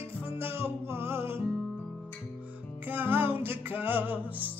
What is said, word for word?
for no one. Count the cost.